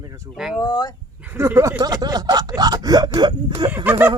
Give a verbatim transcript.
ไม่กระชูโอ้ย